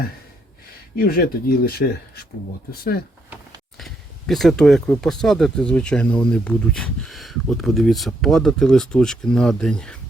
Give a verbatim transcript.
І вже тоді лише шпувати. Все. Після того, як ви посадите, звичайно, вони будуть, от подивіться, падати листочки на день.